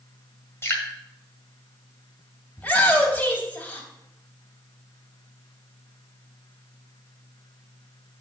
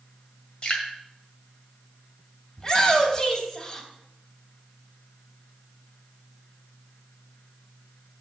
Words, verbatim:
Oh, Jesus!